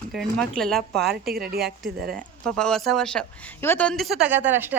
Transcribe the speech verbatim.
ಗಂಡು ಮಕ್ಕಳೆಲ್ಲ ಪಾರ್ಟಿಗೆ ರೆಡಿ ಆಗ್ತಿದ್ದಾರೆ ಪಾಪ. ಹೊಸ ವರ್ಷ ಇವತ್ತು ಒಂದು ದಿವಸ ತಗೋತಾರೆ ಅಷ್ಟೇ.